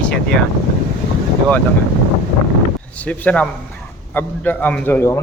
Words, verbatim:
છે ત્યાં જોવા તમે શિવસેના આમ જોયો